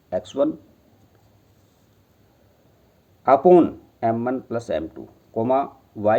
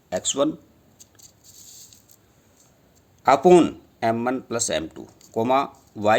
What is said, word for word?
x one upon M one plus M two comma Y